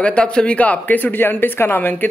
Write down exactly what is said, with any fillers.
स्वागत है आप सभी का आपके यूट्यूब चैनल पे। इसका नाम है अंकित।